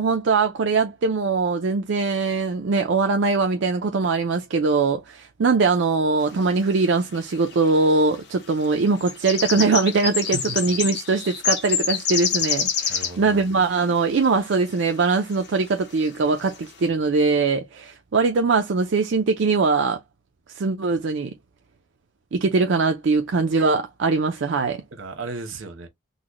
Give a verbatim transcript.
本当はこれやっても全然ね、終わらないわみたいなこともありますけど、なんであの、たまにフリーランスの仕事をちょっともう今こっちやりたくないわみたいな時はちょっと逃げ道として使ったりとかしてですね。なるほど。なんでまああの、今はそうですね、バランスの取り方というか分かってきてるので、割とまあその精神的にはスムーズにいけてるかなっていう感じはあります。はい。だからあれですよね。